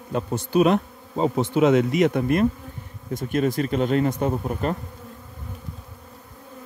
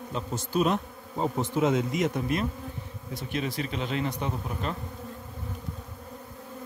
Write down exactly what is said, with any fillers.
la postura. Wow, postura del día también. Eso quiere decir que la reina ha estado por acá.